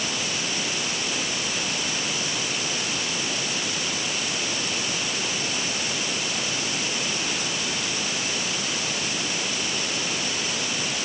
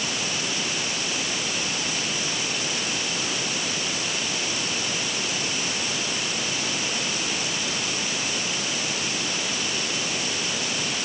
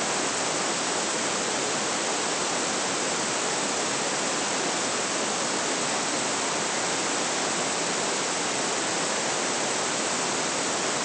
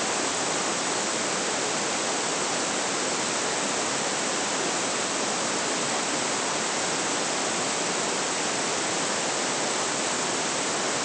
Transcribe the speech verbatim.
(no speech)